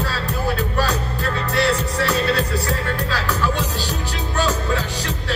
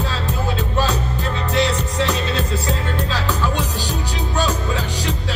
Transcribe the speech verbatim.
Not doing it right. Every day it's the same and it's the same every night. I want to shoot you, bro, but I shoot that.